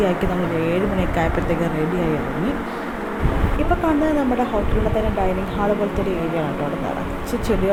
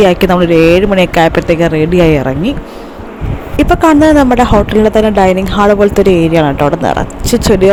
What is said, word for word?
ആക്കി നമ്മളൊരു ഏഴ് മണിയൊക്കെ ആയപ്പോഴത്തേക്ക് റെഡിയായി ഇറങ്ങി. ഇപ്പോൾ കാണുന്നത് നമ്മുടെ ഹോട്ടലിലെ തന്നെ ഡൈനിങ് ഹാൾ പോലത്തെ ഒരു ഏരിയ ആണ് കേട്ടോ. അവിടെ നിറച്ച് ചെടികൾ